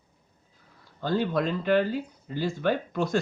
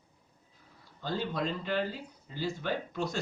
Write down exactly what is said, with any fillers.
only voluntarily released by process